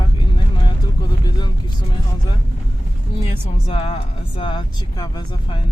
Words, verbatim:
Innych, no ja tylko do Biedronki w sumie chodzę. Nie są za, za ciekawe, za fajne.